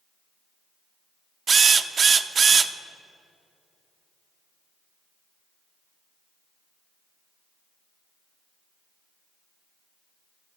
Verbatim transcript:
(no speech)